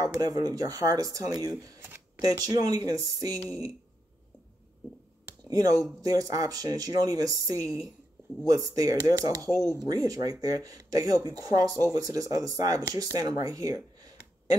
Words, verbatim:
whatever your heart is telling you, that you don't even see, you know, there's options. You don't even see what's there. There's a whole bridge right there that can help you cross over to this other side, but you're standing right here.